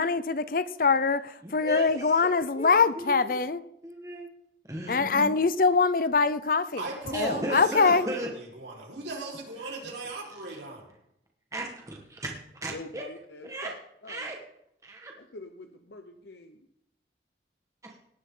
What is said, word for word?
money to the Kickstarter for your iguana's leg, Kevin. And and you still want me to buy you coffee too? Okay. Iguana. Who the hell's iguana did I operate on? I could have went to Burger King.